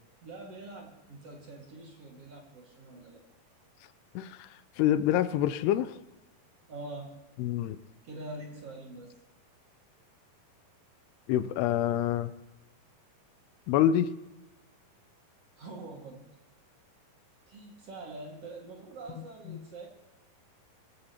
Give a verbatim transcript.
في- بيلعب في برشلونة. اه مم. كده ليك سؤالين بس. يبقى بلدي. هو برضه سهلة، انت المفروض اصلا يتسال.